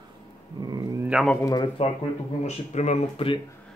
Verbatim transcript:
няма го, нали, това, което го имаше примерно при